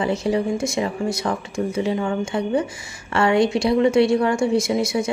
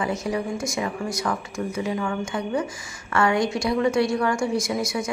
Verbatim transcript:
তাহলে খেলেও কিন্তু সেরকমই সফট তুলতুলে নরম থাকবে। আর এই পিঠাগুলো তৈরি করা তো ভীষণই সোজা।